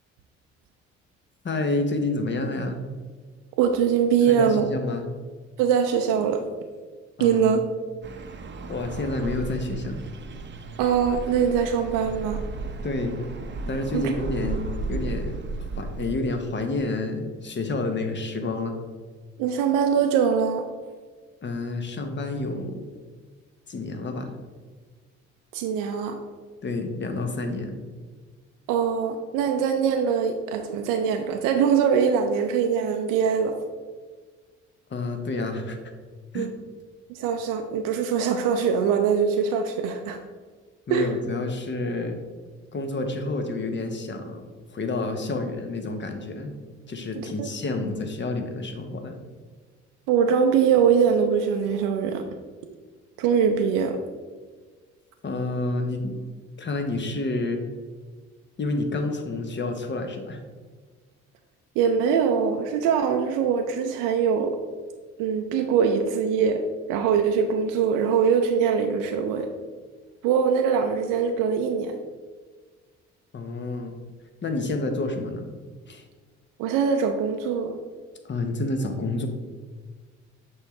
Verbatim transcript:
嗨，最近怎么样呀？我最近毕业还在学了，校吗？不在学校了。你啊，呢？我现在没有在学校。哦，那你在上班吗对，但是最近有？OK，点有点怀，诶有点怀念学校的那个时光了。你上班多久了？嗯、上班有几年了吧？几年了？对，两到三年。哦，那你在念了，呃，怎么在念了？在工作了一两年，可以念 M B A 了。嗯、对呀。嗯，你想上，你不是说想上学吗？那就去上学。没有，主要是工作之后就有点想回到校园那种感觉，就是挺羡慕在学校里面的生活的。我刚毕业，我一点都不喜欢念校园，终于毕业了。呃，你看来你是因为你刚从学校出来是吧？也没有，是这样，就是我之前有嗯毕过一次业，然后我就去工作，然后我又去念了一个学位，不过我那个两个之间就隔了一年。哦，那你现在做什么呢？我现在在找工作，啊，你正在找工作。